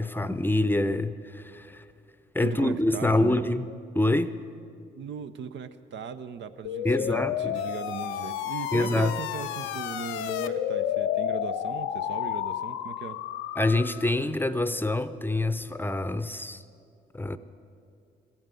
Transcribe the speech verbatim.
é família, é, é tudo tudo, é conectado, né? saúde. Oi? No, tudo conectado, não dá pra gente se, Exato, se desligar do mundo direito. E como é que é o exato. processo assim, tu, no, no Muay Thai? Você tem graduação? Você sobe graduação? Como é que é? A gente tem graduação, tem as, as